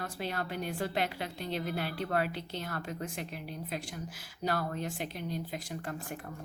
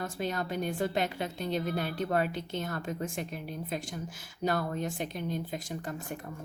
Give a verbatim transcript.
उसमें यहाँ पे नेज़ल पैक रख देंगे विद एंटीबायोटिक के यहाँ पे कोई सेकेंडरी इन्फेक्शन ना हो या सेकेंडरी इन्फेक्शन कम से कम हो।